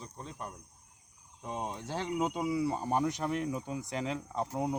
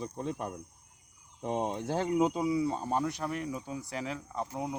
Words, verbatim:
করলেই পাবেন। তো যাই হোক, নতুন মানুষ আমি, নতুন চ্যানেল, আপনারও